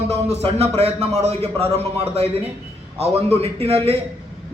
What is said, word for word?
ಒಂದು ಸಣ್ಣ ಪ್ರಯತ್ನ ಮಾಡೋದಕ್ಕೆ ಪ್ರಾರಂಭ ಮಾಡ್ತಾ ಇದ್ದೀನಿ. ಆ ಒಂದು ನಿಟ್ಟಿನಲ್ಲಿ